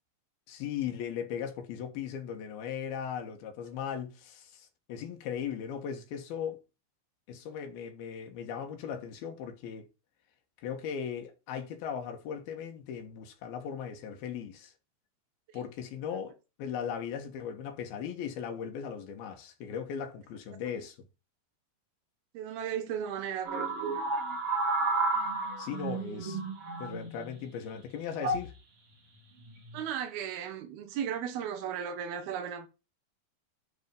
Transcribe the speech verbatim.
Sí, le, le pegas porque hizo pis en donde no era, lo tratas mal. Es increíble, ¿no? Pues es que eso, eso me, me, me, me llama mucho la atención porque creo que hay que trabajar fuertemente en buscar la forma de ser feliz, Sí, porque si no, totalmente. pues la, la vida se te vuelve una pesadilla y se la vuelves a los demás, que creo que es la conclusión de eso. Sí, no lo había visto de esa manera, pero sí. Si no, es pues, re- realmente impresionante. ¿Qué me ibas a decir? No, nada, que mm, sí, creo que es algo sobre lo que merece la pena.